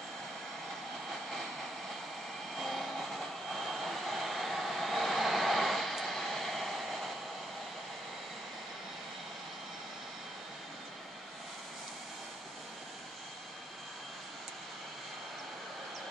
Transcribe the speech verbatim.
(no speech)